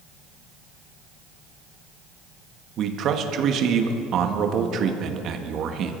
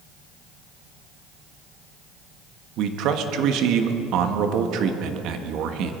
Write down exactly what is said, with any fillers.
We trust to receive honorable treatment at your hands.